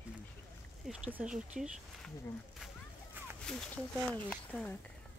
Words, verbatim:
Jeszcze zarzucisz? Nie wiem. Jeszcze zarzuć, tak.